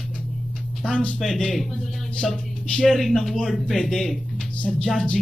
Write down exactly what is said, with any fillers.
Tongues pwede. Sa sharing ng word pwede. Sa judging